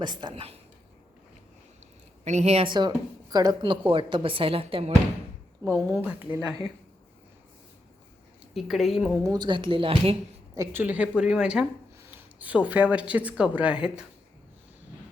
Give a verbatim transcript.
बसताना. आणि हे असं कडक नको वाटतं बसायला, त्यामुळे मऊमऊ घातलेलं आहे. इकडेही मऊमऊच घातलेलं आहे. ॲक्च्युली हे पूर्वी माझ्या सोफ्यावरचीच कवरं आहेत.